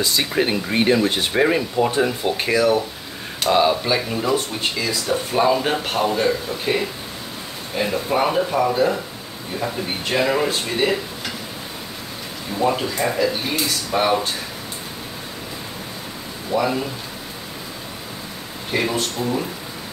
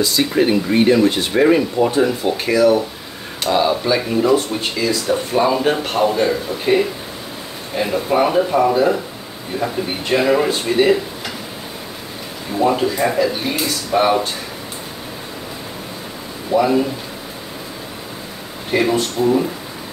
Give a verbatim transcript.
The secret ingredient, which is very important for K L uh, black noodles, which is the flounder powder, okay? And the flounder powder, you have to be generous with it. You want to have at least about one tablespoon